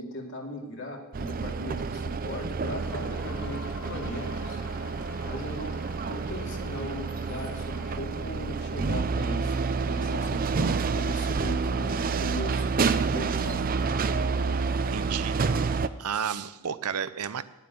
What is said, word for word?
e tentar migrar para departamento de suporte para equipamentos. Mas eu não penso em algum lugar sobre como chegar a isso. Entendi. Ah, pô, cara, é uma